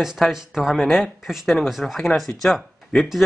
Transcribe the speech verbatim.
스타일시트 화면에 표시되는 것을 확인할 수 있죠. 웹 디자인